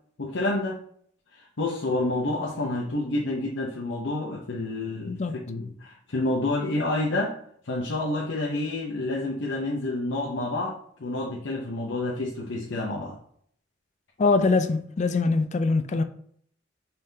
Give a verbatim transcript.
والكلام ده. بص هو الموضوع اصلا هيطول جدا جدا في الموضوع في ال... في, في الموضوع الاي اي ده، فان شاء الله كده ايه لازم كده ننزل نقعد مع بعض ونقعد نتكلم في الموضوع ده فيس تو فيس كده مع بعض. اه ده لازم لازم يعني نتقابل ونتكلم.